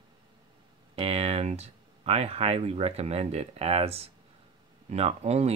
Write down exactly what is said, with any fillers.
and I highly recommend it, as not only